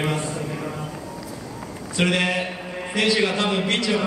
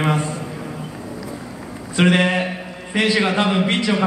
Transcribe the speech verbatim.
それで選手が多分ピッチを